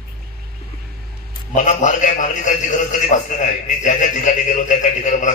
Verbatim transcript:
मला फार काय मागणी करायची गरज कधी भासली नाही. मी ज्या ज्या ठिकाणी गेलो त्या त्या ठिकाणी मला